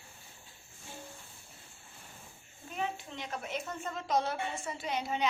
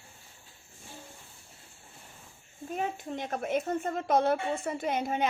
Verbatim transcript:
বিৰাট ধুনীয়া কাপোৰ। এইখন চাব তলৰ পোৰ্চনটো এনেধৰণে